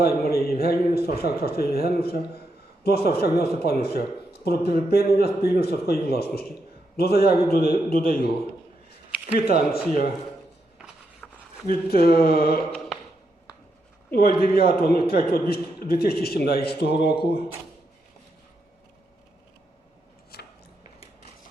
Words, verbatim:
Марії Євгенівни, Ставчак Євгеновича, до Ставчак Йосипа Степановича про припинення спільної спадкової власності. До заяви додаю квитанція від дев'ятого третього дві тисячі сімнадцятого року.